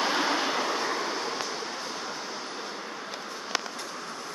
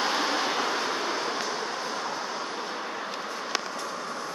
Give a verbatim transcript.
(no speech)